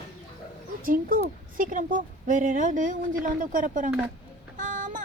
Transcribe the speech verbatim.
ஜிங்கு சீக்கிரம் போ, வேற யாராவது ஊஞ்சல வந்து உட்கார போறாங்க.